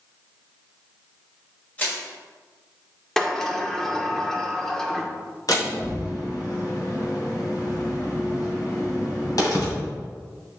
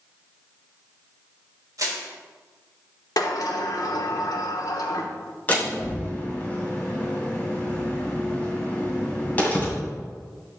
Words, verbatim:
(no speech)